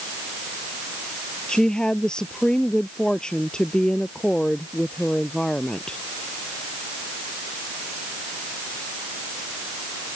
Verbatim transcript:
She had the supreme good fortune to be in accord with her environment.